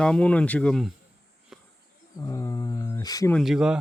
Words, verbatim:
나무는 지금 어, 심은 지가